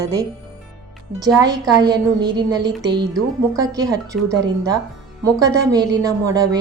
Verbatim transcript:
ಜಾಯಿಕಾಯಿಯನ್ನು ನೀರಿನಲ್ಲಿ ತೇಯ್ದು ಮುಖಕ್ಕೆ ಹಚ್ಚುವುದರಿಂದ ಮುಖದ ಮೇಲಿನ ಮೊಡವೆ